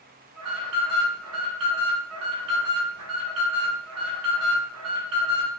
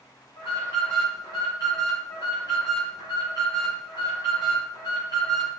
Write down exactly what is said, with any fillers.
(no speech)